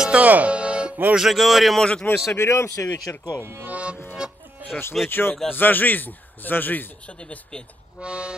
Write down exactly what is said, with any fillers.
Что? Мы уже говорим, может, мы соберемся вечерком? Шашлычок за жизнь, за жизнь. Что тебе спеть?